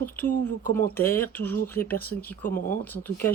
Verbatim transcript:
pour tous vos commentaires, toujours les personnes qui commentent. En tout cas,